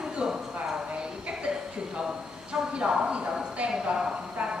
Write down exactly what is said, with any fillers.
tư tưởng vào cái cách dạy truyền thống. Trong khi đó thì giáo dục STEM đòi hỏi chúng ta